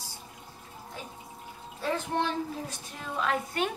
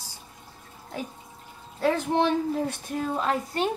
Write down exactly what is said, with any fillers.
I, there's one, there's two, I think